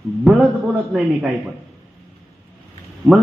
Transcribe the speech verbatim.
बळच बोलत नाही मी काही पण.